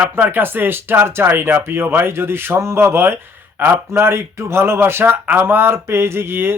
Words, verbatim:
আপনার কাছে স্টার চাই না প্রিয় ভাই, যদি সম্ভব হয় আপনার একটু ভালোবাসা আমার পেজে গিয়ে